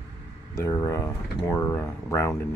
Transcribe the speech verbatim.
they're uh, more uh, round in